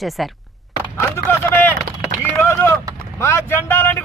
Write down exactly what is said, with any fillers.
చేశారు. అందుకోసమే ఈ రోజు మా జెండాలని